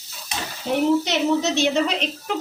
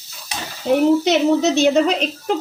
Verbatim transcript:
এই মুহূর্তে এর মধ্যে দিয়ে দেবো একটু